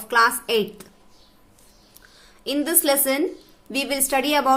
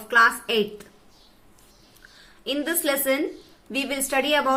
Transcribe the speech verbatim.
class eighth. In this lesson, we will study about